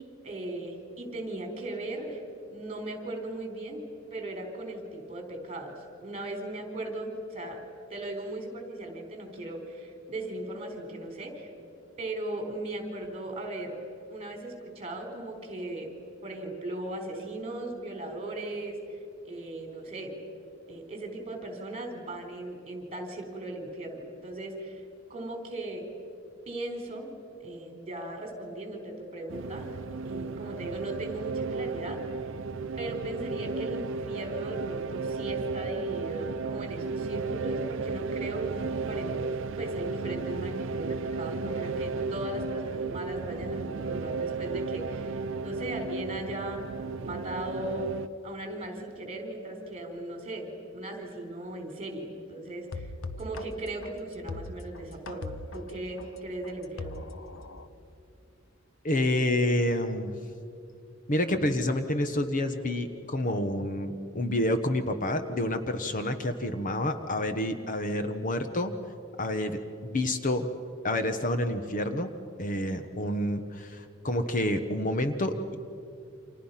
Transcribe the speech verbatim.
eh, y tenía que ver, no me acuerdo muy bien, pero era con el tipo de pecados. Una vez me acuerdo, o sea, te lo digo muy superficialmente, no quiero decir información que no sé, pero me acuerdo haber una vez escuchado como que, por ejemplo, asesinos, violadores, eh, no sé, eh, ese tipo de personas van en, en tal círculo del infierno. Entonces, como que pienso, eh, ya respondiéndote a tu pregunta, y como te digo, no tengo mucha claridad, pero pensaría que el infierno de pronto sí está dividido como en esos círculos, porque no creo, pues hay diferentes magnitudes de pecados, no creo que todas las personas malas vayan al mundo después de que, no sé, alguien haya matado a un animal sin querer, mientras que a un, no sé, un asesino en serie. Entonces, como que creo que funciona más o menos de esa forma. ¿Tú qué crees del infierno? Eh, Mira que precisamente en estos días vi como un, un video con mi papá de una persona que afirmaba haber, i- haber muerto, haber visto, haber estado en el infierno, eh, un, como que un momento